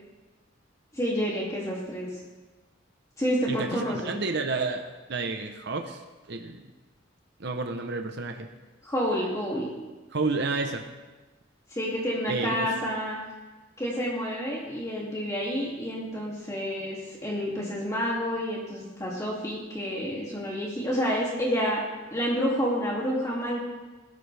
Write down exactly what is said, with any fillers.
Sí, yo diría que esas tres. Sí, viste El por castillo conocer. ambulante era la, la de Hawks. El- no me acuerdo el nombre del personaje. Howl, Howl. Howl, ah, esa. Sí, que tiene una Eh, uf, casa que se mueve y él vive ahí y entonces él pues es mago y entonces está Sophie que es una viejita, o sea, es ella la embrujó una bruja mal